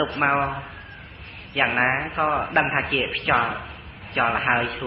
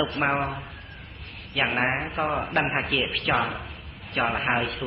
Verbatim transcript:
tục mauอย่างนั้นก็ดังทาเกียจจอจอละหาย